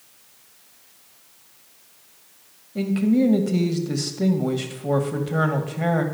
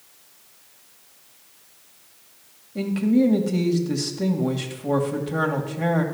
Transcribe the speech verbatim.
In communities distinguished for fraternal charity,